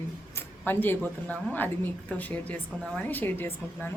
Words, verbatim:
పని చేయబోతున్నాము, అది మీతో షేర్ చేసుకుందామని షేర్ చేసుకుంటున్నాను.